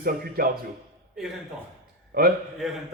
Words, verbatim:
circuit cardio. Et en même temps. Ouais. Et en même temps.